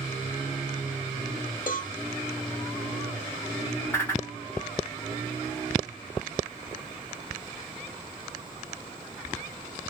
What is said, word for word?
(no speech)